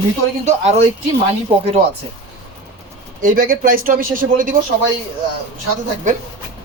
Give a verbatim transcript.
ভিতরে কিন্তু আরও একটি মানি পকেটও আছে। এই ব্যাগের প্রাইসটা আমি শেষে বলে দিব, সবাই সাথে থাকবেন।